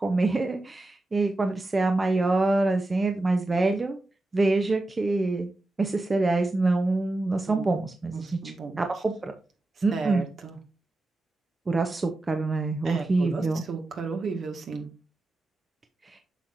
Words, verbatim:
comer, e quando ele seja maior, assim, mais velho, veja que esses cereais não não são bons, mas Não a são gente acaba bons. comprando. Mm-mm. Certo. Puro açúcar, né, É, puro horrível. açúcar, horrível, sim.